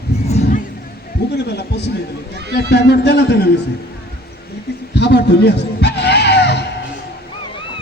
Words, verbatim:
দুপুরে বেলা পছন্দ হয়ে গেল একটা ট্যাবলেট দেলাতে নেমেছে খাবার তো নিয়ে আসতো